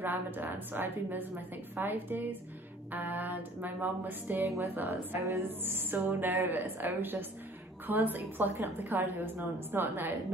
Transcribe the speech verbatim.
Ramadan, so I'd been Muslim I think five days, and my mum was staying with us. I was so nervous. I was just constantly plucking up the card. I was, no, it's not now.